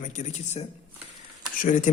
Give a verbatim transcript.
gerekirse şöyle